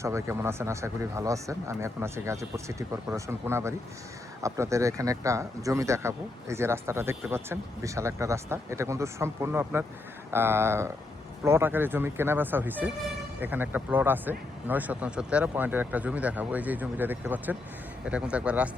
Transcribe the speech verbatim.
সবাই কেমন আছেন? আশা করি ভালো আছেন। আমি এখন আছি গাজীপুর সিটি কর্পোরেশন কোনাবাড়ি। আপনাদের এখানে একটা জমি দেখাবো। এই যে রাস্তাটা দেখতে পাচ্ছেন, বিশাল একটা রাস্তা। এটা কিন্তু সম্পূর্ণ আপনার প্লট আকারে জমি কেনা বেচা হয়েছে। এখানে একটা প্লট আছে নয় শতাংশ তেরো পয়েন্টের একটা জমি দেখাবো। এই যে জমিটা দেখতে পাচ্ছেন, এটা কিন্তু একবার রাস্তা